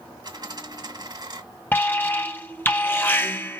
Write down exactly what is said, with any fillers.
(no speech)